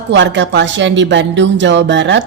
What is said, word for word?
Keluarga pasien di Bandung, Jawa Barat